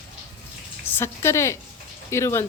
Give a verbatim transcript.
ಸಕ್ಕರೆ ಇರುವಂಥ